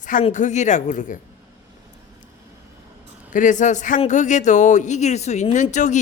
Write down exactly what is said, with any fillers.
상극이라 그러게. 그래서 상극에도 이길 수 있는 쪽이